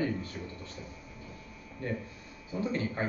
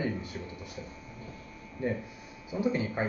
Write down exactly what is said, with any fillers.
仕事としてもでその時に書い